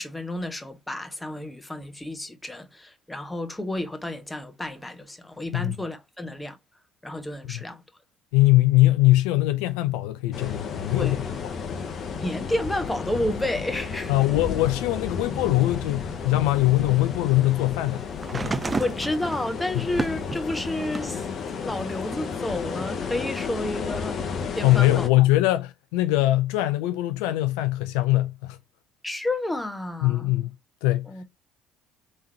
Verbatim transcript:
十分钟的时候把三文鱼放进去一起蒸，然后出锅以后倒点酱油拌一拌就行了。我一般做两份的量，然后就能吃两顿。你你你你是有那个电饭煲的可以蒸的，我连电饭煲都不备啊！我我是用那个微波炉，就你知道吗？有那种微波炉那个做饭的。我知道，但是这不是老刘子走了，可以说一个电饭煲。哦，没有，我觉得那个转那微波炉转那个饭可香了。是吗？嗯嗯，对。嗯